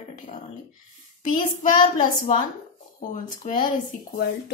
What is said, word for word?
here only. P square plus one whole square is equal to